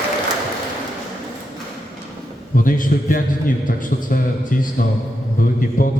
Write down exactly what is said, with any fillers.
Вони йшли п'ять днів, так що це дійсно великий подвиг.